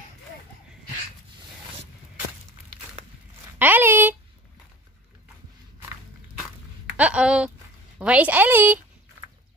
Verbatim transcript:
Ellie. Uh-oh. Waar is Ellie?